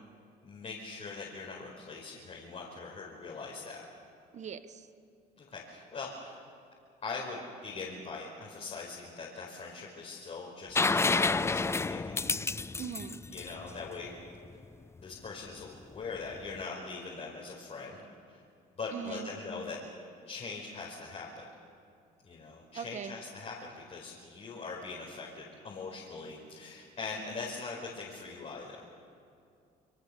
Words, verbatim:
make sure that you're not replacing her. You want her her to realize that. Yes. Okay. Well, I would begin by emphasizing that that friendship is still just a friendship. Mhm. You know, that way this person is aware that you're not leaving them as a friend, but let Mhm. them know that change has to happen. You know, change Okay. has to happen because you are being affected emotionally, and and that's not a good thing for you either.